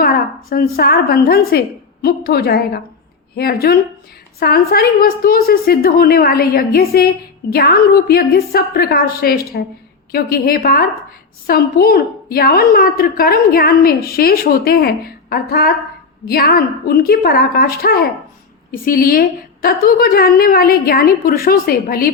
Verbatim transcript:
द्वारा संसार बंधन से मुक्त हो जाएगा। हे अर्जुन, सांसारिक वस्तुओं से सिद्ध होने वाले यज्ञ से ज्ञान रूप यज्ञ सब प्रकार श्रेष्ठ है, क्योंकि हे पार्थ, संपूर्ण यावन मात्र कर्म ज्ञान में शेष होते हैं, अर्थात ज्ञान उनकी पराकाष्ठा है। इसीलिए तत्व को जानने वाले ज्ञानी पुरुषों से भली